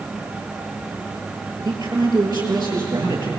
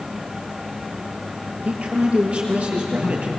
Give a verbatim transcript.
He kindly expresses gratitude